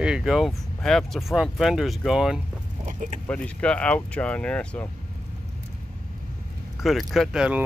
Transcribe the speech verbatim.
There you go. Half the front fender's gone, but he's got ouch on there, so could have cut that a little.